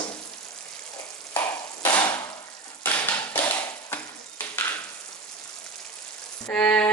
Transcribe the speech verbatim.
Uh,